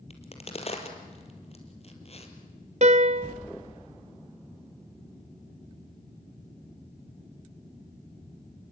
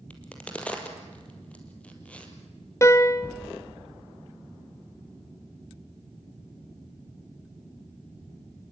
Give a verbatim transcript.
(no speech)